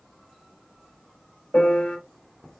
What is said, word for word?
(no speech)